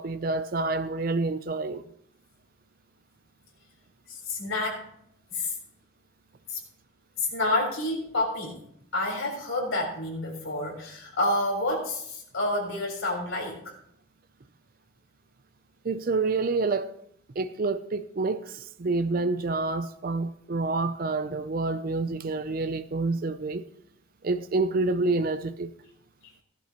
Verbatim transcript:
That's I'm really enjoying. Snack, s- snarky puppy. I have heard that name before. Uh, what's uh, their sound like? It's a really elec- eclectic mix. They blend jazz, punk, rock, and world music in a really cohesive way. It's incredibly energetic.